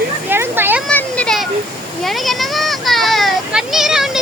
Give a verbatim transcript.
எனக்கு பயமா இருந்துடு. எனக்கு என்னமோ கண்ணீர் வந்து